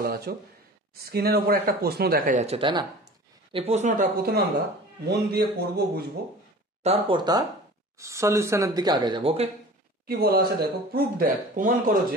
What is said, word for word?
ভালো আছো। স্ক্রিনের ওপর একটা প্রশ্ন দেখা যাচ্ছে, তাই না? এই প্রশ্নটা প্রথমে আমরা মন দিয়ে পড়বো, বুঝবো, তারপর তার সলিউশনের দিকে আগে যাবো। ওকে, কি বলা আছে দেখো, প্রুভ দ্যাট, প্রমাণ করো যে